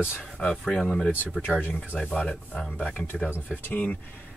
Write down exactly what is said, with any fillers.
Uh, free unlimited supercharging because I bought it um, back in two thousand fifteen.